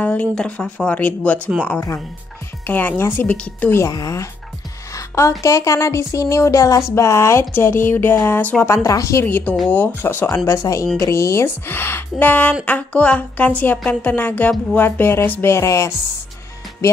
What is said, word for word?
paling terfavorit buat semua orang. Kayaknya sih begitu ya. Oke, karena di sini udah last bite, jadi udah suapan terakhir gitu, sok-sokan bahasa Inggris. Dan aku akan siapkan tenaga buat beres-beres.